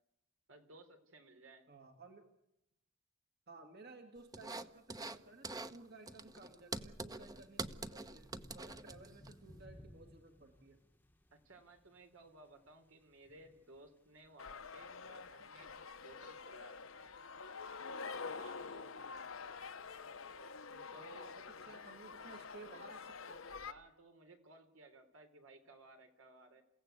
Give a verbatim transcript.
बस दोस्त अच्छे मिल जाए। हाँ हम हाँ मेरा एक दोस्त पहले आपका काम करता है ना, तो टूर गाइड का भी काम किया, अगर मैं टूर गाइड करने की सोच रहा हूँ ट्रैवल में, तो टूर गाइड की बहुत ज़रूरत पड़ती है। अच्छा मैं तुम्हें क्या हुआ बताऊं कि मेरे दोस्त ने वहां पे एक होटल खोला है। तो अच्छा हम लोग कितना स्टे बना सकते हैं। हाँ तो वो मुझे कॉल किया करता है कि भाई कब आ रहे कब आ रहे।